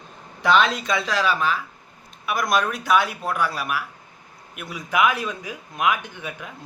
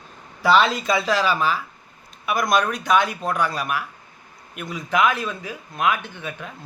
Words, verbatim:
தாலி கழட்டுறாராமா, அப்புறம் மறுபடியும் தாலி போடுறாங்களாமா. இவங்களுக்கு தாலி வந்து மாட்டுக்கு கட்டுற